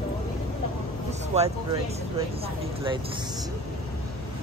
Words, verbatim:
This white bread is ready to eat like this.